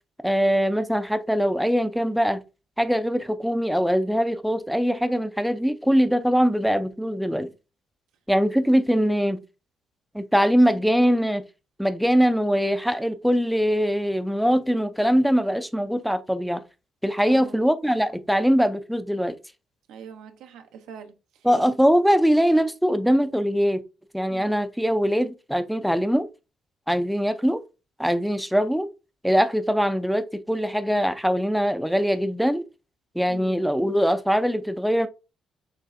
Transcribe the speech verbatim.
آه مثلا حتى لو ايا كان بقى، حاجه غير الحكومي او الذهبي خاص، اي حاجه من الحاجات دي، كل ده طبعا بيبقى بفلوس دلوقتي. يعني فكره ان التعليم مجان مجانا وحق لكل مواطن والكلام ده ما بقاش موجود على الطبيعه، في الحقيقه وفي الواقع لا، التعليم بقى بفلوس دلوقتي. ايوه معاكي حق فعلا. ف- فهو بقى بيلاقي نفسه قدام مسؤوليات. يعني انا في اولاد عايزين يتعلموا، عايزين ياكلوا، عايزين يشربوا. الاكل طبعا دلوقتي كل حاجه حوالينا غاليه جدا. يعني لو الاسعار اللي بتتغير